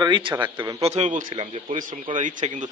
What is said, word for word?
ইচ্ছা থাকতে হবে। প্রথমে বলছিলাম যে পরিশ্রম করার ইচ্ছা কিন্তু